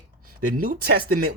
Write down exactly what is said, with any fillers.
The New Testament